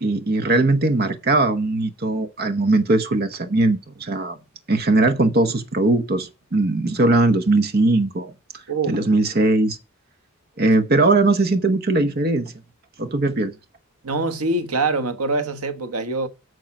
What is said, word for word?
y, y realmente marcaba un hito al momento de su lanzamiento, o sea, en general con todos sus productos. Mm, Estoy hablando del dos mil cinco, del dos mil seis, eh, pero ahora no se siente mucho la diferencia. ¿O tú qué piensas? No, sí, claro, me acuerdo de esas épocas. Yo